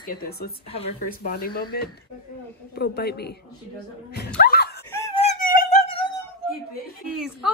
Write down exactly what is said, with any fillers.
Get this. Let's have our first bonding moment. Bro, bite me. She doesn't. He bit me. I love it. He bit. He's.